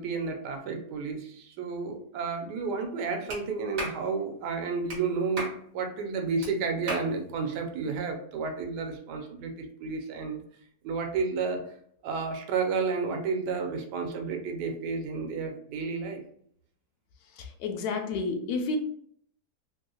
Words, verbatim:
in the traffic police. So, uh, do you want to add something in how uh, and you know what is the basic idea and the concept you have? So, what is the responsibility police and you know, what is the uh, struggle and what is the responsibility they face in their daily life? Exactly. If we